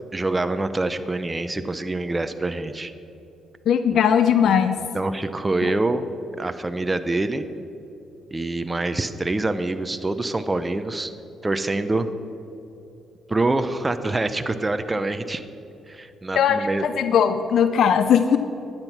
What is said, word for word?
jogava no Atlético Goianiense e conseguiu um ingresso pra gente. Legal demais. Então ficou eu, a família dele e mais três amigos, todos são paulinos, torcendo pro Atlético, teoricamente. Na Seu amigo primeira... fazer gol, no caso.